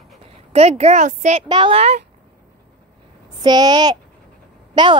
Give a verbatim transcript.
Good girl. Sit, Bella. Sit. Bella.